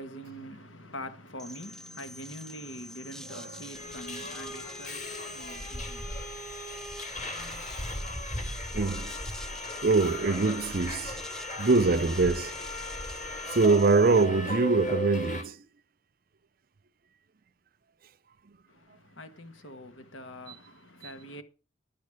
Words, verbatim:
amazing part for me. I genuinely didn't uh, see it coming, and it felt amazing. Oh, a good twist. Those are the best. So overall, would you recommend it? I think so, with the caveat